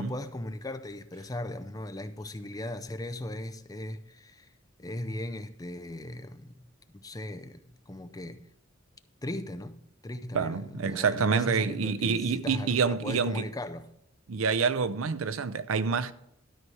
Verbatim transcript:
puedas comunicarte y expresar, digamos, ¿no? La imposibilidad de hacer eso es, es, es bien, este, no sé, como que triste, ¿no? Triste, ¿no? Claro, En, en ese exactamente. Y, sentido, que y, y, necesitas y, y, y, algo para aunque, y poder aunque- comunicarlo. y hay algo más interesante, hay más